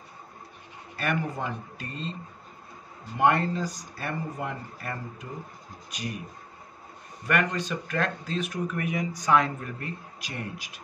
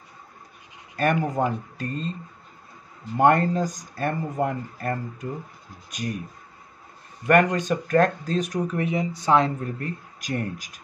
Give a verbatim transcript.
M one T minus M one M two G. When we subtract these two equations, sign will be changed.